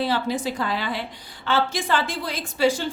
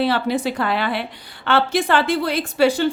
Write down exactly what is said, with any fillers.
आपने सिखाया है, आपके साथ ही वो एक स्पेशल